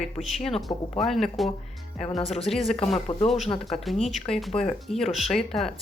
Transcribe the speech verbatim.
Відпочинок по купальнику. Вона з розрізиками, подовжена, така тунічка, якби, і розшита.